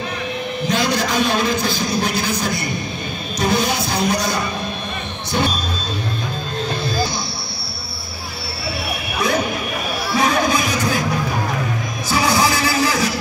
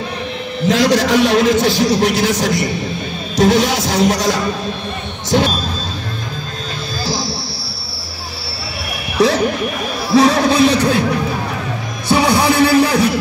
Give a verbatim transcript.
na da Allah wani ce shi uban gidansa ne to ba za a samu matsala sai eh mu uban ne kai subhanallahi